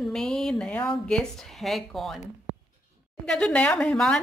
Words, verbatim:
में नया गेस्ट है कौन? इनका जो नया मेहमान